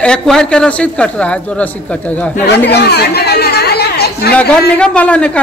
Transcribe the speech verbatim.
acquire का रसीद cut रहा है, जो रसीद कटेगा नगर निगम से, नगर निगम वाला ने